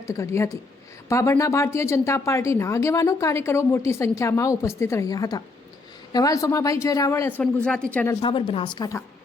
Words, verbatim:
કરી હતી. ભાભરના ભારતીય જનતા પાર્ટીના આગેવાનો કાર્યકરો મોટી સંખ્યામાં ઉપસ્થિત રહ્યા હતા. અહેવાલ Somabhai જયરાવળ, S one Gujarati channel, Bhabhar, Banaskantha.